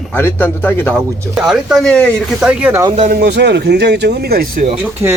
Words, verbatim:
아랫단도 딸기 나오고 있죠. 아랫단에 이렇게 딸기가 나온다는 것은 굉장히 좀 의미가 있어요. 이렇게